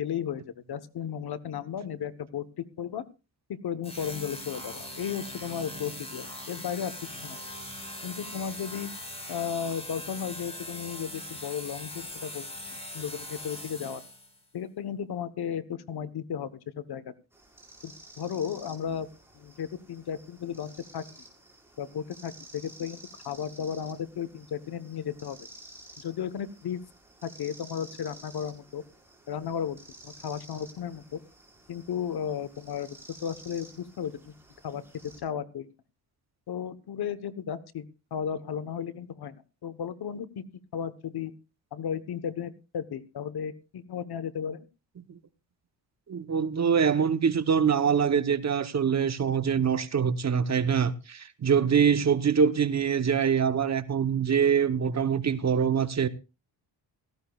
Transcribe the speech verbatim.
এলেই হয়ে যাবে। জাস্ট তুমি মংলাতে নামবা, নেবে একটা বোর্ড ঠিক করবা, ঠিক করে তুমি গরম জলে চলে যাবা। এই হচ্ছে তোমার প্রসিডিওর, এর বাইরে আর কিছু না। কিন্তু তোমার যদি দরকার হয়, যেহেতু তুমি যদি একটু বড় লং ট্যুর সেটা করছো, সুন্দর করে ভেতরের দিকে যাওয়ার, সেক্ষেত্রে কিন্তু তোমাকে একটু সময় দিতে হবে সেসব জায়গাতে। তো ধরো আমরা যেহেতু তিন চার দিন যদি লঞ্চে থাকি বা বোটে থাকি, সেক্ষেত্রে কিন্তু খাবার দাবার আমাদেরকে ওই তিন চার দিনে নিয়ে যেতে হবে। যদি ওইখানে ফ্রিজ থাকে তোমার হচ্ছে রান্না করার মতো, রান্না করা বলছি তোমার খাবার সংরক্ষণের মতো, কিন্তু আহ, তোমার হচ্ছে তো আসলে বুঝতে হবে যে তুমি কি খাবার খেতে চাও আর কি ওইখানে। তো ট্যুরে যেহেতু যাচ্ছি, খাওয়া দাওয়া ভালো না হইলে কিন্তু হয় না। তো বলো তো বন্ধু, কি কি খাবার যদি আমরা ওই তিন চার দিনের ট্রিপটা দিই, তাহলে কি খাবার নেওয়া যেতে পারে? বন্ধু, এমন কিছু তো নেওয়া লাগে যেটা আসলে সহজে নষ্ট হচ্ছে না, তাই না? যদি সবজি টবজি নিয়ে যাই, আবার এখন যে মোটামুটি গরম আছে,